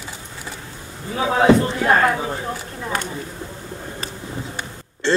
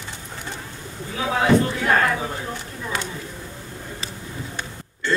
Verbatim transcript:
Hindi nga para isuot kinain.